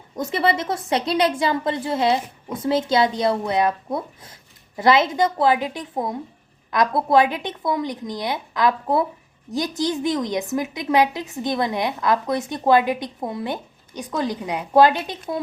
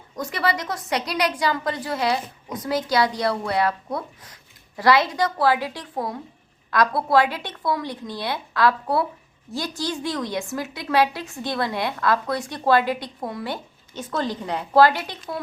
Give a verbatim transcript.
उसके बाद देखो सेकंड एग्जाम्पल जो है उसमें क्या दिया हुआ है आपको, राइट द क्वाड्रेटिक फॉर्म। आपको क्वाड्रेटिक फॉर्म लिखनी है, आपको ये चीज़ दी हुई है, सिमेट्रिक मैट्रिक्स गिवन है, आपको इसकी क्वाड्रेटिक फॉर्म में इसको लिखना है। Quadratic form